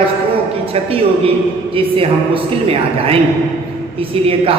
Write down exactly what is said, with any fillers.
वस्तुओं की क्षति होगी जिससे हम मुश्किल में आ जाएंगे। इसीलिए कहा